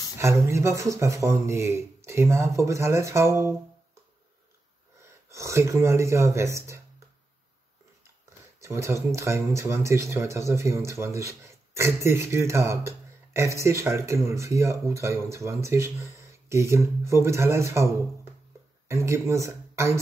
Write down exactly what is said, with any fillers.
Hallo liebe Fußballfreunde, Thema Wuppertal S V, Regionalliga West zweitausenddreiundzwanzig zweitausendvierundzwanzig, dritter Spieltag, F C Schalke null vier U dreiundzwanzig gegen Wuppertal S V, Ergebnis eins